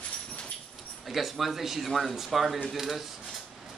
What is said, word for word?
I guess Wednesday she's the one who inspired me to do this.